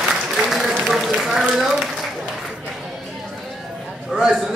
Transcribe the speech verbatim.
All right, so